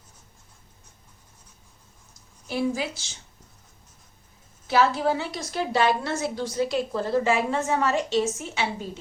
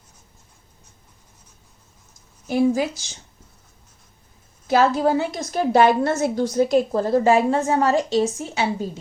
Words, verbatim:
इन विच क्या गिवन है कि उसके डायगोनल्स एक दूसरे के इक्वल है, तो डायगोनल्स है हमारे ए सी एंड बी डी।